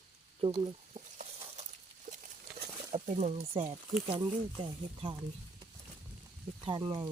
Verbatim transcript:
จุ่มเอาไปหนึ่งแสบคือกันด้วยแต่เห็ดทานเห็ดทานไง